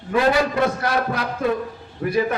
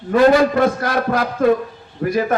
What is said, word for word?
Nobel पुरस्कार प्राप्त विजेता